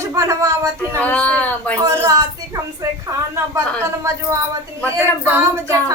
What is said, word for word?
बनवावत और रात हमसे खाना बर्तन मजवावत।